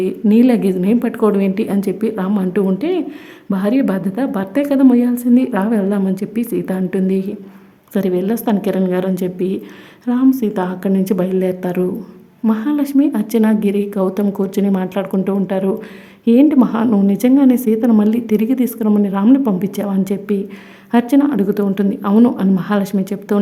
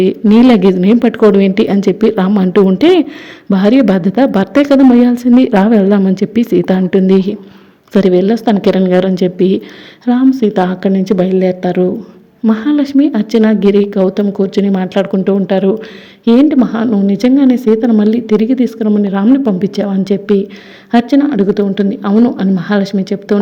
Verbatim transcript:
నీ లగేజ్ నేను పట్టుకోవడం ఏంటి అని చెప్పి రామ్ అంటూ ఉంటే, భార్య బాధ్యత భర్తే కదా మొయ్యాల్సింది, రా వెళ్దామని చెప్పి సీత అంటుంది. సరే వెళ్ళొస్తాను కిరణ్ గారు అని చెప్పి రామ్ సీత అక్కడి నుంచి బయలుదేరుతారు. మహాలక్ష్మి, అర్చన, గిరి, గౌతమ్ కూర్చుని మాట్లాడుకుంటూ ఉంటారు. ఏంటి మహా, నువ్వు నిజంగానే సీతను మళ్ళీ తిరిగి తీసుకురమ్మని రామ్ని పంపించావా అని చెప్పి అర్చన అడుగుతూ ఉంటుంది. అవును అని మహాలక్ష్మి చెప్తూ